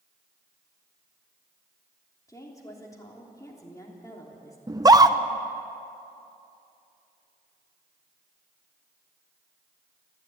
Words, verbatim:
James was a tall, handsome young fellow at this time.